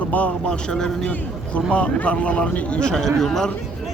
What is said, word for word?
Bağ bahçelerini, kurma tarlalarını inşa ediyorlar.